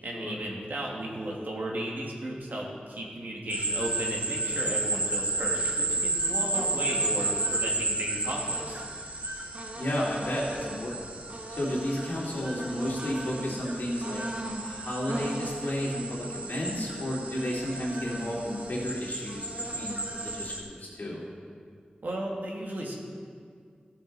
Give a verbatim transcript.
And even without legal authority, these groups help keep communication open and make sure everyone feels heard, which can go a long way toward preventing bigger conflicts. Yeah, I bet it would work. So do these councils mostly focus on things like holiday displays and public events, or do they sometimes get involved in bigger issues between religious groups too? Well, they usually